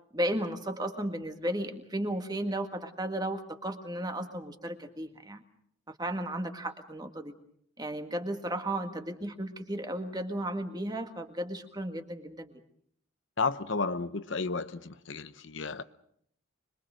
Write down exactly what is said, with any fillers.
باقي المنصات أصلًا بالنسبة لي فين وفين لو فتحتها ده لو افتكرت إن أنا أصلًا مشتركة فيها يعني، ففعلًا عندك حق في النقطة دي. يعني بجد الصراحة أنت اديتني حلول كتير أوي بجد وهاعمل بيها، فبجد شكرًا جدًا، جدًا ليك. العفو طبعًا، أنا موجود في أي وقت أنتِ محتاجاني فيه.